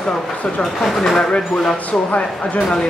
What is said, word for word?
So such a company like Red Bull that's so high adrenaline